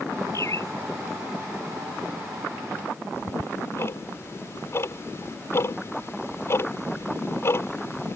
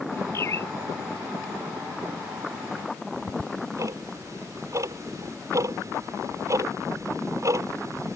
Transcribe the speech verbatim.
(no speech)